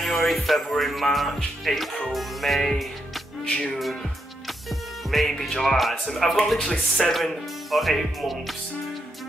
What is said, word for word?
January, February, March, April, May, June, maybe July. So I've got literally seven or eight months